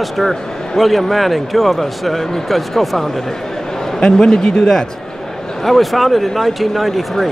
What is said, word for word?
Mister William Manning, two of us, uh, we co-founded it. And when did you do that? I was founded in nineteen ninety-three.